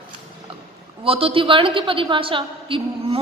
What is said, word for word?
वो तो थी वर्ण की परिभाषा कि